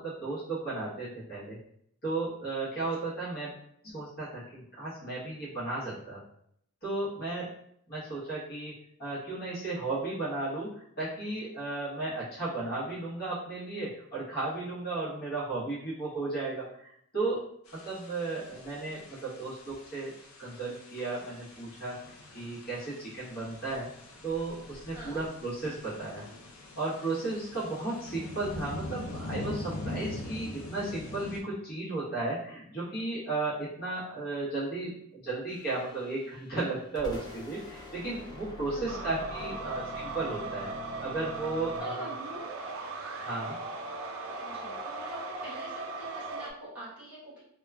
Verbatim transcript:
मतलब दोस्त लोग बनाते थे पहले। तो अ, क्या होता था मैं सोचता था कि काश मैं भी ये बना सकता। तो मैं मैं सोचा कि अ, क्यों ना इसे हॉबी बना लूँ ताकि अ, मैं अच्छा बना भी लूँगा अपने लिए और खा भी लूँगा और मेरा हॉबी भी वो हो जाएगा। तो मतलब अ, मैंने मतलब दोस्त लोग से कंसल्ट किया, मैंने पूछा कि कैसे चिकन बनता है, तो उसने हाँ। पूरा प्रोसेस बताया और प्रोसेस उसका बहुत सिंपल था मतलब आई वाज़ सरप्राइज़्ड कि इतना सिंपल भी कुछ चीज़ होता है जो कि अ, इतना अ, जल्दी जल्दी क्या मतलब एक घंटा लगता है उसके लिए, लेकिन वो प्रोसेस काफ़ी अ, सिंपल होता है। अगर वो अ, मतलब हाँ। जी, तो मतलब आपको पहले से कुकिंग पसंद है, आपको आती है कुकिंग?